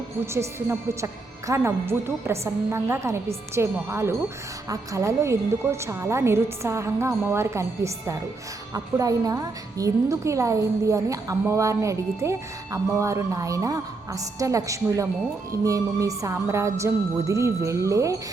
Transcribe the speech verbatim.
పూజ చేస్తున్నప్పుడు చక్కగా నవ్వుతూ ప్రసన్నంగా కనిపించే మొహాలు ఆ కళలో ఎందుకో చాలా నిరుత్సాహంగా అమ్మవారు కనిపిస్తారు. అప్పుడు ఆయన ఎందుకు ఇలా అయింది అని అమ్మవారిని అడిగితే అమ్మవారు, నాయన అష్టలక్ష్ములము మేము మీ సామ్రాజ్యం వదిలి వెళ్ళే